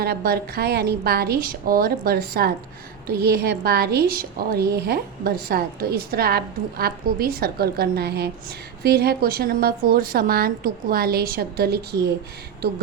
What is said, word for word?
हमारा बरखा यानी बारिश और बरसात, तो ये है बारिश और ये है बरसात। तो इस तरह आप आपको भी सर्कल करना है। फिर है क्वेश्चन नंबर फोर, समान तुक वाले शब्द लिखिए। तो